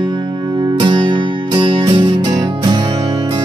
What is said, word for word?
(no speech)